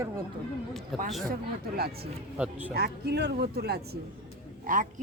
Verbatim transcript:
বোতল, পাঁচশোর বোতল আছে, আচ্ছা এক কিলোর বোতল আছে, এক